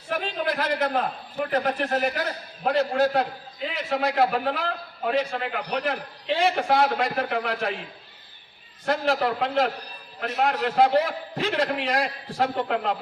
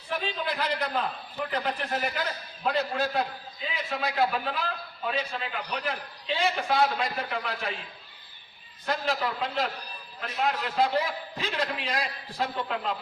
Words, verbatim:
सभी को बैठा के करना, छोटे बच्चे से लेकर बड़े बूढ़े तक। एक समय का वंदना और एक समय का भोजन एक साथ बैठकर करना चाहिए। संगत और पंगत परिवार व्यवस्था को ठीक रखनी है तो सबको करना